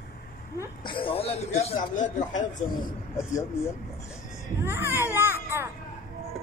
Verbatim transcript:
بقول لك اللي بيعمل عمليات جراحيه في زمان. هات يا ابني يلا. لا